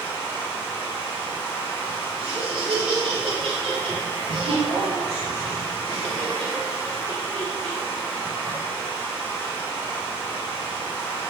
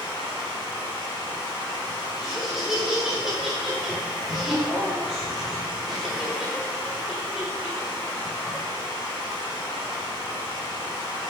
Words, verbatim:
(no speech)